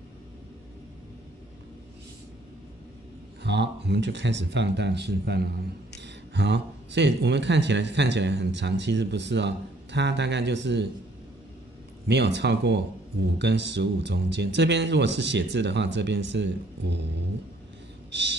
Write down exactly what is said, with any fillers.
好，我们就开始放大示范了。好，所以我们看起来看起来很长，其实不是哦，它大概就是没有超过五跟十五中间。这边如果是写字的话，这边是五、十。